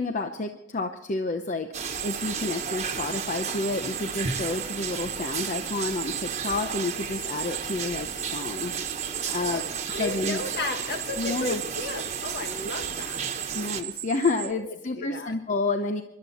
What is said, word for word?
about TikTok too is like if you connect your Spotify to it, you could just go to the little sound icon on TikTok and you could just add it to your like song. Uh, so then, yeah. Oh, I love that. Nice, yeah, it's super simple, and then you